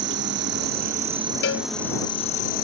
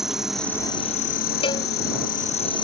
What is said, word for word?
(no speech)